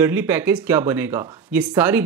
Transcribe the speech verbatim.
yearly package क्या बनेगा, ये सारी